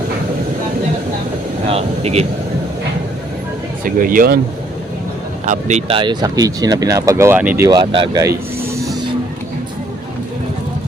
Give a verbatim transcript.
Ah, sige. Sige, yun. Update tayo sa kitchen na pinapagawa ni Diwata, guys.